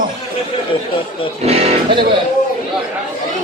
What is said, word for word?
Hadi be.